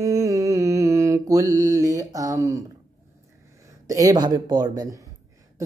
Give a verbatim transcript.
কুল্লি আমর। তো এইভাবে পড়বেন।